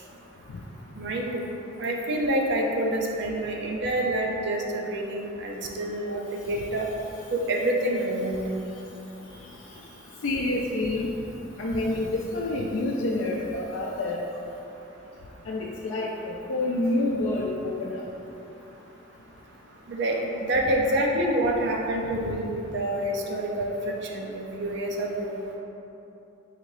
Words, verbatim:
Mine too. I feel like I could spend my entire life just reading and still not get uh, to everything I want to. Seriously, and then you discover a new genre of author, and it's like a whole new world open up. Right. That exactly what happened to me with the historical fiction a few years ago.